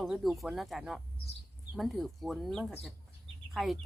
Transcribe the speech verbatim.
ฤดูฝนนะจ๊ะเนาะมันถือฝนมันก็จะไข่